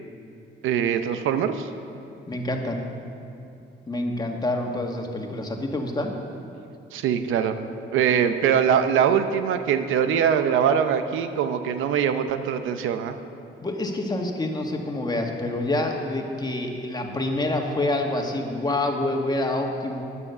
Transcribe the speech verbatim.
Eh, Transformers. Me encantan, me encantaron todas esas películas. ¿A ti te gustan? Sí, claro. Eh, pero la, la última que en teoría grabaron aquí como que no me llamó tanto la atención, ¿ah? Pues es que sabes que no sé cómo veas, pero ya de que la primera fue algo así, wow, era óptimo.